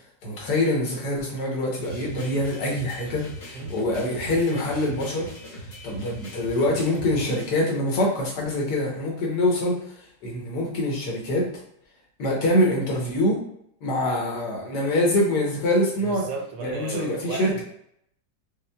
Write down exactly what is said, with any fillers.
انت متخيل ان الذكاء الاصطناعي دلوقتي بقى يقدر يعمل اي حاجه وبقى بيحل محل البشر؟ طب ده دلوقتي ممكن الشركات، انا بفكر في حاجه زي كده، احنا ممكن نوصل ان ممكن الشركات ما تعمل انترفيو مع نماذج من الذكاء الاصطناعي. بالظبط بقى يعني مثلا يبقى في واحد شركه